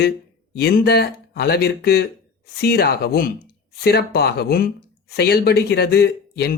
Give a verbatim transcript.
எந்த அளவிற்கு சீராகவும் சிறப்பாகவும் செயல்படுகிறது என்பது